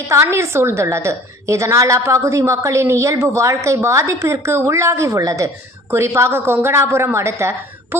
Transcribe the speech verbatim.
தண்ணீர் சூழ்ந்துள்ளது. இதனால் அப்பகுதி மக்களின் இயல்பு வாழ்க்கை பாதிப்பிற்கு உள்ளாகியுள்ளது. குறிப்பாக கொங்கணாபுரம் அடுத்த